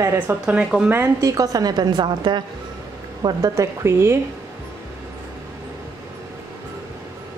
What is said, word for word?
Sotto nei commenti cosa ne pensate. Guardate qui.